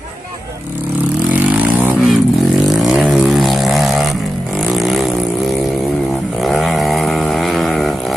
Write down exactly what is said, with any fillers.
(no speech)